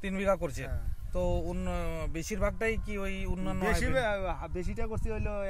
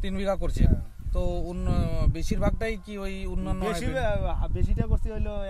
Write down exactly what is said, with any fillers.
তিন বিঘা করছে তো বেশিরভাগটাই কি ওই উন্নয়ন বেশিটা করছি হইলো